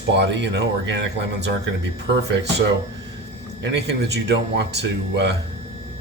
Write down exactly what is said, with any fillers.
spotty. You know, organic lemons aren't going to be perfect. So anything that you don't want to uh,